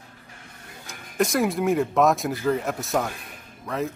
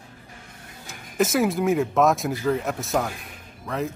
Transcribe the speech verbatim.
It seems to me that boxing is very episodic, right?